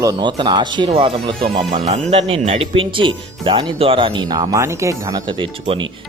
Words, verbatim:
నూతన ఆశీర్వాదములతో మమ్మల్ని అందరినీ నడిపించి దాని ద్వారా నీ నామానికే ఘనత తెచ్చుకొని